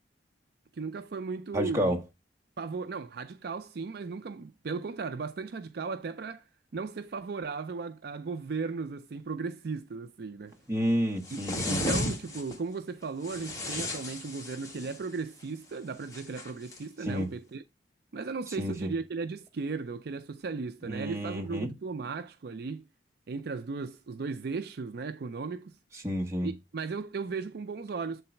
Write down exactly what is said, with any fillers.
que nunca foi muito Radical. favor, não, radical sim, mas nunca, pelo contrário, bastante radical até para não ser favorável a, a governos assim progressistas assim, né? Hum, hum, Então, tipo, como você falou, a gente tem atualmente um governo que ele é progressista, dá para dizer que ele é progressista, né, o sim, P T, mas eu não sei se sim, eu diria sim. que ele é de esquerda ou que ele é socialista, né? Ele faz um jogo Uhum, diplomático ali entre as duas, os dois eixos, né, econômicos. sim, sim. E- mas eu, eu vejo com bons olhos